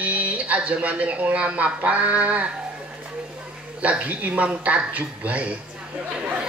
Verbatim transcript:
Ajamaning ulama Pak lagi imam tajuk bae